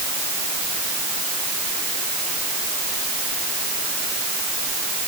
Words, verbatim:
(no speech)